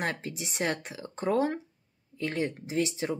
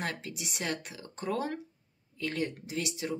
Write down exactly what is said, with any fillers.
на пятьдесят крон или двести рублей.